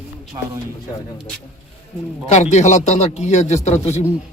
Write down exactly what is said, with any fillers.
ਘਰ ਦੇ ਹਾਲਾਤਾਂ ਦਾ ਕੀ ਹੈ ਜਿਸ ਤਰ੍ਹਾਂ ਤੁਸੀਂ